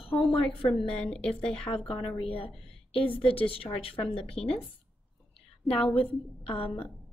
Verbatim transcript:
hallmark for men if they have gonorrhea is the discharge from the penis. Now with um,